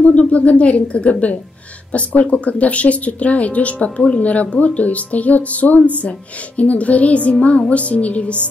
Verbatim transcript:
Буду благодарен ка гэ бэ, поскольку когда в шесть утра идешь по полю на работу и встает солнце, и на дворе зима, осень или весна,